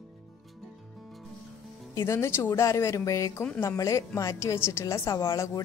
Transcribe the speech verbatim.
ഇതൊന്ന് ചൂടാറി വരുമ്പോഴേക്കും നമ്മൾ മാറ്റി വെച്ചിട്ടുള്ള സവാള കൂടെ